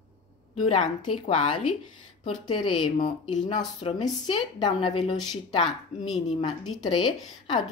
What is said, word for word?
durante i quali porteremo il nostro messier da una velocità minima di tre ad